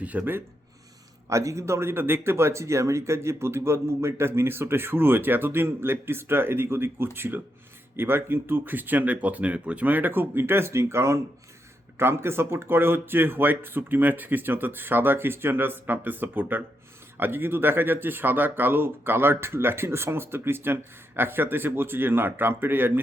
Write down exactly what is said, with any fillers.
হিসাবে আজকে কিন্তু আমরা যেটা দেখতে পাচ্ছি যে আমেরিকার যে প্রতিবাদ মুভমেন্টটা মিনেসোটায় শুরু হয়েছে, এতদিন লেফটিস্টরা এদিক ওদিক করছিল, এবার কিন্তু খ্রিশ্চানরাই পথে নেমে পড়েছে। মানে এটা খুব ইন্টারেস্টিং, কারণ ট্রাম্পকে সাপোর্ট করে হচ্ছে হোয়াইট সুপ্রিমেট খ্রিশ্চান, অর্থাৎ সাদা খ্রিশ্চানরা ট্রাম্পের সাপোর্টার। আজকে কিন্তু দেখা যাচ্ছে সাদা কালো কালার্ড ল্যাটিনো সমস্ত খ্রিশ্চান একসাথে এসে বলছে যে না, ট্রাম্পের এই